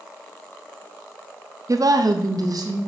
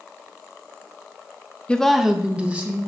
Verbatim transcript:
Jeg var helt bindesli.